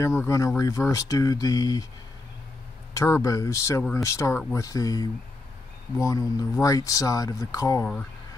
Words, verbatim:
Then we're going to reverse do the turbos. So we're going to start with the one on the right side of the car.